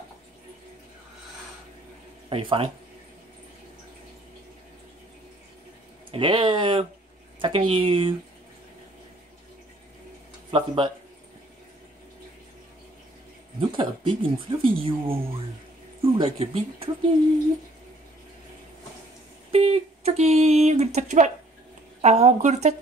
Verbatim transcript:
Are you funny? Hello? Talking to you. Fluffy butt. Look how big and fluffy you are. You like a big turkey. Big turkey. I'm gonna touch your butt. I'm gonna touch